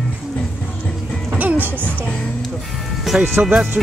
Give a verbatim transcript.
Interesting. Say Sylvester.